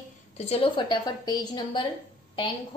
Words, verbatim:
तो चलो फटाफट पेज नंबर टेन